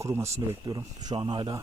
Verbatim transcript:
kurumasını bekliyorum. Şu an hala